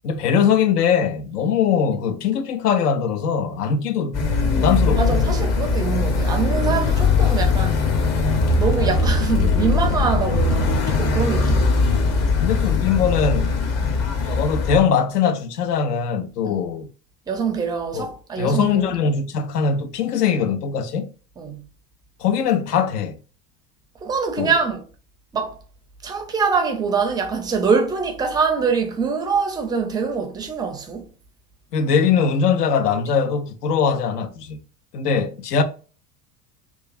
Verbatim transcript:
근데 배려석인데 너무 그 핑크핑크하게 만들어서 앉기도 부담스럽고. 맞아, 사실 그것도 있는 것 같아. 앉는 사람도 조금 약간 너무 약간 민망하다고 그런 느낌. 근데 또 웃긴 거는 어느 대형 마트나 주차장은 또 여성 배려석? 아, 여성 전용 주차칸은 또 핑크색이거든, 똑같이. 어. 거기는 다 돼. 그거는 그냥 막 창피하다기보다는 약간 진짜 넓으니까 사람들이 그래서 되는 거 어때? 신경 안 쓰고? 그 내리는 운전자가 남자여도 부끄러워하지 않아, 굳이. 근데 지하